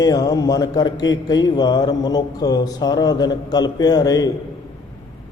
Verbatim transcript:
ਹਾਂ ਮਨ ਕਰਕੇ ਕਈ ਵਾਰ ਮਨੁੱਖ ਸਾਰਾ ਦਿਨ ਕਲਪਿਆ ਰਹੇ।